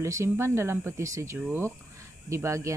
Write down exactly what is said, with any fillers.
Simpan dalam peti sejuk di bagian